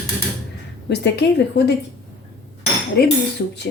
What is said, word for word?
Ось такий виходить рибний супчик.